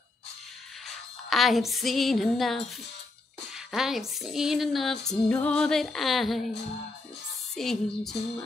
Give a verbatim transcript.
I have seen enough. I have seen enough to know that I have seen too much.